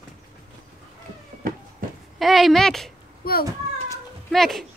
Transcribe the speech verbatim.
Hey, Mac! Wow. Mac!